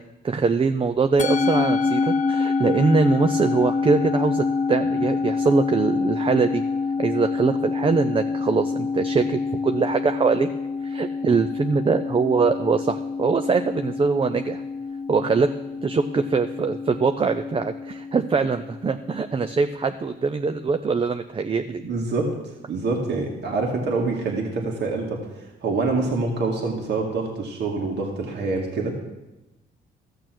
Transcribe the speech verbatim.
تخلّي الموضوع ده يأثّر على نفسيتك، لإن الممثل هو كده، كده عاوزك تع ي يحصل لك ال الحالة دي، عايز يدخّلك في الحالة إنك خلاص أنت شاكك في كل حاجة حواليك، الفيلم ده هو هو صح، فهو ساعتها بالنسبة له هو نجح، هو خلّاك تشُك في في في الواقع بتاعك، هل فعلًا أنا شايف حد قدّامي ده دلوقتي والّا أنا متهيأ لي؟ بالضبط، بالضبط، يعني عارف أنت اللي هو بيخلّيك تتساءل طَب هو أنا مثلًا ممكن أوصل بسبب ضغط الشغل وضغط الحياة لكده؟